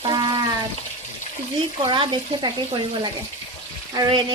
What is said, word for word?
পাত যি কৰা দেখে তাকে কৰিব লাগে আৰু এনে